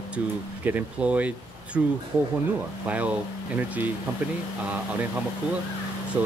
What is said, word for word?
to get employed through Hohonua Bioenergy Company uh, out in Hamakua. So